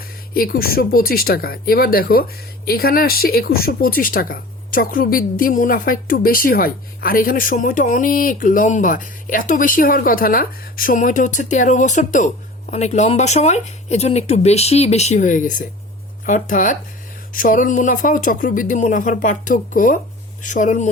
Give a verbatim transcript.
একুশশো পঁচিশ টাকা। এবার দেখো এখানে আসছে একুশশো পঁচিশ টাকা, চক্রবৃদ্ধি মুনাফা একটু বেশি হয়, আর এখানে সময়টা অনেক লম্বা, এত বেশি হওয়ার কথা না, সময়টা হচ্ছে তেরো বছর, তো অনেক লম্বা সময়, এজন্য একটু বেশি বেশি হয়ে গেছে। অর্থাৎ সরল মুনাফা ও চক্রবৃদ্ধি মুনাফার পার্থক্য, সরল